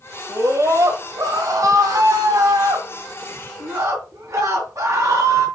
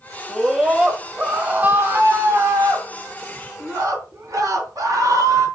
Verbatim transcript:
(no speech)